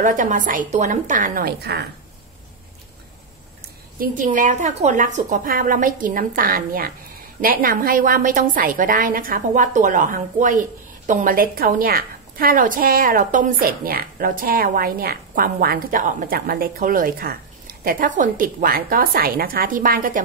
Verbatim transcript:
เราจะมาใส่ตัวน้ำตาลหน่อยค่ะจริงๆแล้วถ้าคนรักสุขภาพแล้วไม่กินน้ำตาลเนี่ยแนะนำให้ว่าไม่ต้องใส่ก็ได้นะคะเพราะว่าตัวหล่อฮังก้วยตรงเมล็ดเขาเนี่ยถ้าเราแช่เราต้มเสร็จเนี่ยเราแช่ไว้เนี่ยความหวานก็จะออกมาจากเมล็ดเขาเลยค่ะแต่ถ้าคนติดหวานก็ใส่นะคะที่บ้านก็จะ